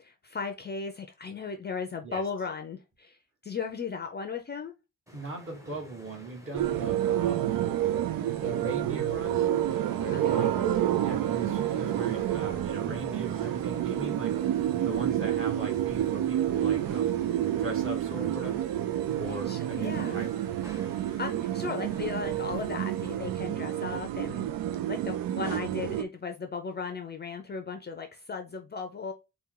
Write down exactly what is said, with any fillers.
five Ks, like, I know there was a Bubble Yes. Run. Did you ever do that one with him? Not the bubble one. We've done, uh, the reindeer run. Yeah, those those where, um, you know, reindeer run. Do you mean like the ones that have like these where people like um, dress up sort of, or Sh a different yeah. type? Um, sure, like, we like all of that. They they can dress up and like the one I did, it was the Bubble Run and we ran through a bunch of like suds of bubble.